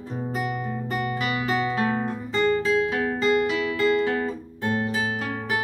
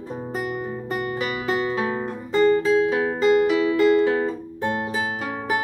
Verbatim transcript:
(no speech)